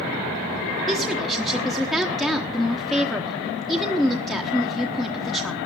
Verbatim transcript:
This relationship is without doubt the more favorable, even when looked at from the viewpoint of the child.